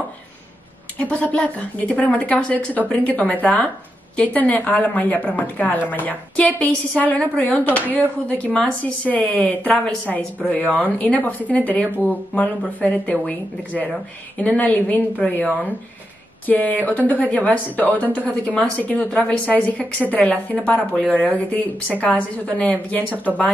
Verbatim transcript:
Έπαθα πλάκα, γιατί πραγματικά μας έδειξε το πριν και το μετά και ήταν άλλα μαλλιά, πραγματικά άλλα μαλλιά. Και επίσης άλλο ένα προϊόν το οποίο έχω δοκιμάσει σε travel size προϊόν. Είναι από αυτή την εταιρεία που μάλλον προφέρεται Ouai, δεν ξέρω. Είναι ένα leave-in προϊόν. Και όταν το είχα διαβάσει, το, όταν το είχα δοκιμάσει εκείνο το travel size είχα ξετρελαθεί, είναι πάρα πολύ ωραίο γιατί ψεκάζεις όταν βγαίνεις από το μπάνιο.